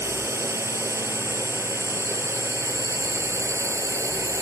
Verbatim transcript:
(no speech)